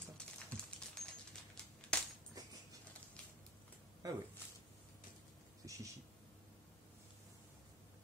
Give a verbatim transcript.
Ah oui, c'est chichi.